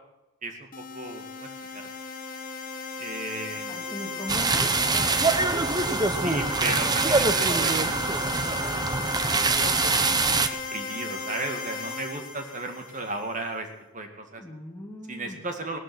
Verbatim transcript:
Es un poco, ¿cómo explicarte? Eh What area is this Sí, school? pero What area school is this? exprimido, ¿sabes? O sea, no me gusta saber mucho de la hora o ese tipo de cosas. Si Mm. necesito hacerlo